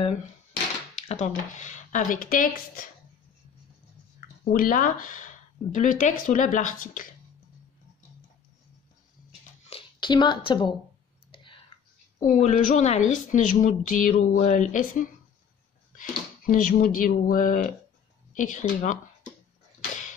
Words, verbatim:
euh, attendez, avec texte ou là bleu texte ou là l'article كيما تبعوا. ولو جورناليست نجمو ديروا الاسم، نجمو ديروا écrivain